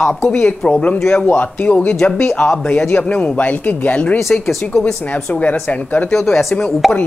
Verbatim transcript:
आपको भी एक प्रॉब्लम जो है वो आती होगी जब भी आप भैया जी अपने मोबाइल की गैलरी से किसी को भी स्नैप्स वगैरह सेंड करते हो तो ऐसे में ऊपर